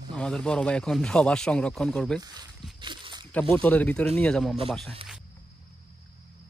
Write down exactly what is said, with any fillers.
আমাদের বড় ভাই এখন রবার সংরক্ষণ করবে, একটা বোতলের ভিতরে নিয়ে যাবো আমরা বাসায়।